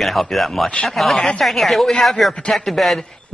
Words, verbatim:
going to help you that much. Okay, what's this right here? Okay, what we have here, a protected bed.